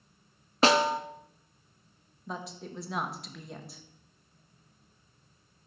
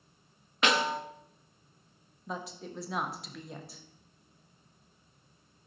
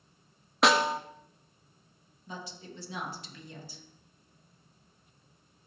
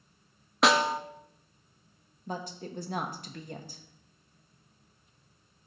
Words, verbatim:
But it was not to be yet.